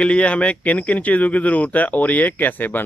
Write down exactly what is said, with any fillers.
के लिए हमें किन किन चीज़ों की ज़रूरत है और ये कैसे बन